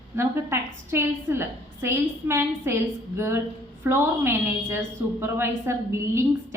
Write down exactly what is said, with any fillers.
നമുക്ക് ടെക്സ്റ്റൈൽസിൽ salesman, sales girl, floor manager, supervisor, billing